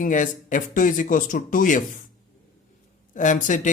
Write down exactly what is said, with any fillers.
as f two is equals to two f. I am saying